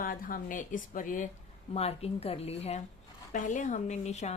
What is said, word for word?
बाद हमने इस पर ये मार्किंग कर ली है। पहले हमने निशान